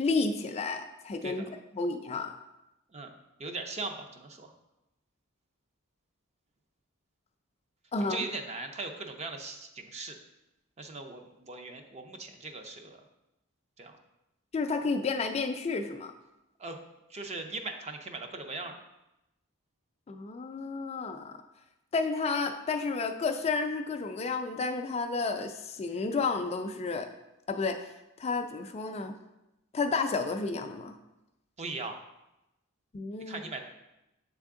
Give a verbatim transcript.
立起来才跟枕头一样。嗯，有点像吧，这么说。嗯，这个有点难，它有各种各样的形式。但是呢，我我原我目前这个是个这样。就是它可以变来变去，是吗？呃，就是你买它，你可以买到各种各样的。啊，但是它，但是各虽然是各种各样的，但是它的形状都是，啊，不对，它怎么说呢？它的大小都是一样的吗？不一样。你看你嗯，买